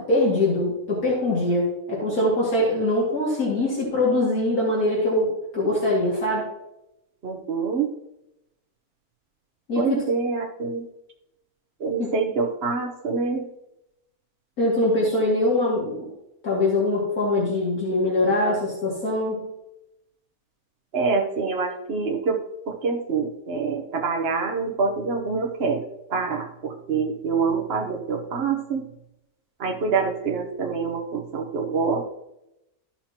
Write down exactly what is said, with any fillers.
perdido, eu perco um dia. É como se eu não, consegue, não conseguisse produzir da maneira que eu, que eu gostaria, sabe? Uhum. E eu fico... é, assim, eu não sei o que eu faço, né? Tu não pensou em nenhuma, talvez alguma forma de, de melhorar essa situação? É, assim, eu acho que, porque assim, é, trabalhar, não importa de algum, eu quero parar, porque eu amo fazer o que eu faço, aí cuidar das crianças também é uma função que eu gosto,